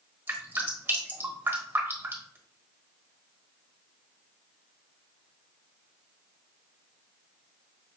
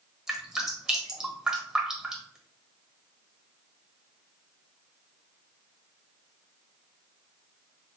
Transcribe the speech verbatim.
(no speech)